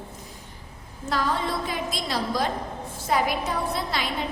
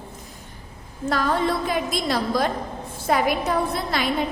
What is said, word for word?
Now look at the number seven thousand nine hundred